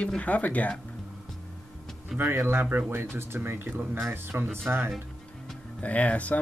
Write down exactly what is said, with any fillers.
Even have a gap. A very elaborate way just to make it look nice from the side. Yeah, some